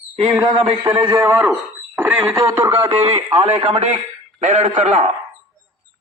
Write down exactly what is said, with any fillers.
ఈ విధంగా మీకు తెలియజేయవారు శ్రీ విజయ దుర్గాదేవి ఆలయ కమిటీ నేరడుచర్ల.